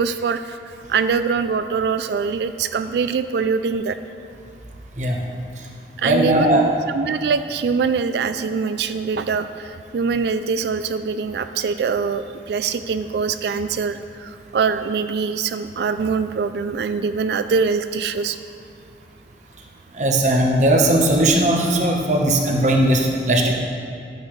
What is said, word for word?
goes for underground water or soil, it's completely polluting that. Yeah. And Well, even uh, somewhere like human health, as you mentioned it, uh, human health is also getting upset. Uh, plastic can cause cancer or maybe some hormone problem and even other health issues. as um, there are some solution also for this controlling this plastic.